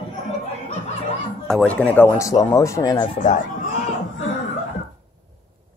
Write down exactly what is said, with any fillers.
I was gonna go in slow motion and I forgot.